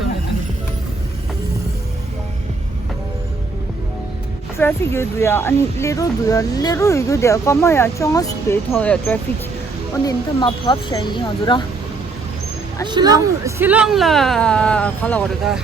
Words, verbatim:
traffic yu duya ani lero duya lero yu de kama ya chonga speed ho ya traffic onin ta ma phap shen ni ha dura Shillong Shillong la khala gore da